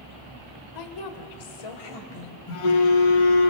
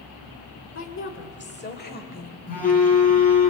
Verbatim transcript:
I never was so happy.